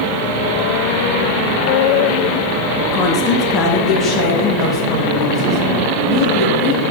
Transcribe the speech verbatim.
Constance carried their share in loss of losses.